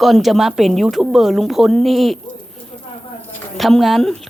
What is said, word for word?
ก่อนจะมาเป็นยูทูบเบอร์ลุงพลนี่ทำงาน